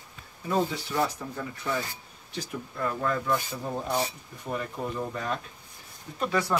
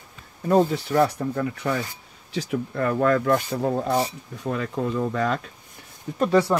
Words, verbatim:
And all this rust I'm going to try just to uh, wire brush a little out before it goes all back. We put this one